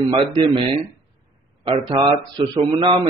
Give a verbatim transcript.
मध्य में अर्थात सुषुम्ना में